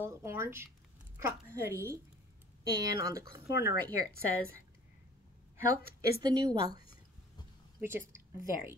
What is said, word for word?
orange crop hoodie. And on the corner right here it says, "Health is the new wealth," which is very